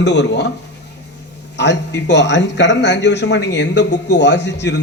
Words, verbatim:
கொண்டு வருவோம். இப்போ கடந்த அஞ்சு வருஷமா நீங்க எந்த புக்கு வாசிச்சிருந்தீங்க